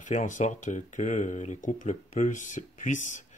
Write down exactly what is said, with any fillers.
fait en sorte que les couples puissent